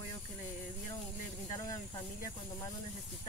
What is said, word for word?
que le dieron, le brindaron a mi familia cuando más lo necesitaba.